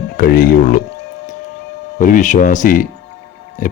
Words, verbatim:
കഴിയുകയുള്ളൂ. ഒരു വിശ്വാസി